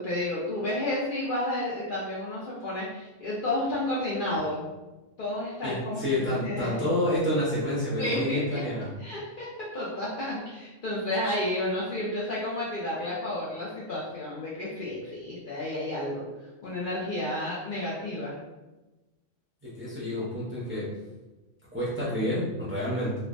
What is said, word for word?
te digo, tú ves eso y vas a- y también uno se pone, eh, todos están coordinados, todos están Sí, como, sí, está, está eh, todo esto en una secuencia, pero muy bien sí, planeada. total. Entonces ahí uno sí empieza como a tirarle a favor la situación de que sí existe, ahí hay algo, una energía negativa. Es que eso llega a un punto en que cuesta creer realmente.